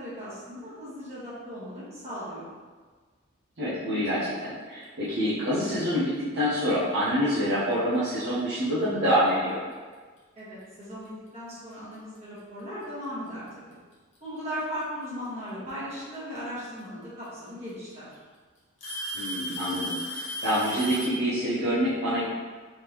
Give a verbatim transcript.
aslında hızlıca adapte olmalarını sağlıyor. Evet, bu iyi gerçekten. Peki kazı sezonu bittikten sonra analiz ve raporlama sezon dışında da mı devam ediyor? Evet, sezon bittikten sonra analiz ve raporlar devam eder tabii. Bulgular farklı uzmanlarla paylaşılır ve araştırmanın da kapsamı genişler. Hmm, anladım. Ya müzedeki bir eseri görmek bana